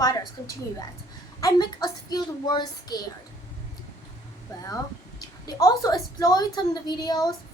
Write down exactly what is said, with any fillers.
spiders continue that and make us feel the worst scared. Well, they also exploit some of the videos